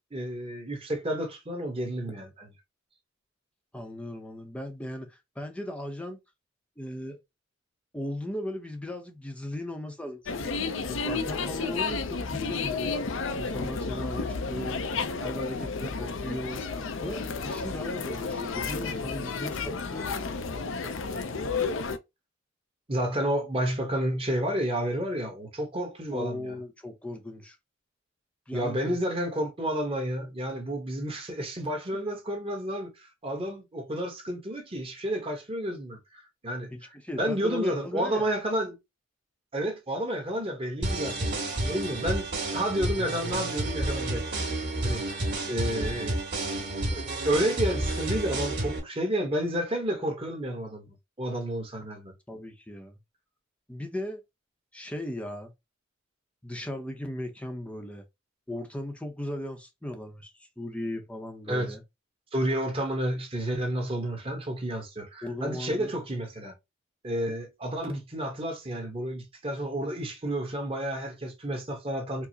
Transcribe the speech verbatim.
e, yükseklerde tutulan o gerilim yani bence. Anlıyorum anlıyorum. Ben, ben yani bence de ajan e, olduğunda böyle biz birazcık gizliliğin olması lazım. Zaten o başbakanın şey var ya, yaveri var ya, o çok korkutucu bir adam ya. Çok korkunç. Yani, ya ben izlerken korktum adamdan ya. Yani bu bizim başrol nasıl korkmaz abi. Adam o kadar sıkıntılı ki hiçbir şey de kaçmıyor gözünden. Yani şey, ben diyordum zaten o adama yakalan evet o adama yakalanacak belliydi zaten. Ben ha diyordum ya ben ne diyordum yakalanacak. Ee, öyleydi yani, sıkıntıydı adam, çok şeydi yani, ben izlerken bile korkuyordum yani o adamdan. O adamla olur sahnelerden. Tabii ki ya. Bir de şey ya, dışarıdaki mekan böyle ortamı çok güzel yansıtmıyorlar mesela Suriye'yi falan böyle. Evet. Suriye ortamını işte şeylerin nasıl olduğunu falan çok iyi yansıtıyor. Hani şey de çok iyi mesela. Ee, adam gittiğini hatırlarsın yani. Buraya gittikten sonra orada iş kuruyor falan, bayağı herkes, tüm esnaflara tanış.